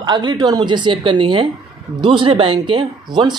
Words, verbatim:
अगली टोन मुझे सेव करनी है दूसरे बैंक के वन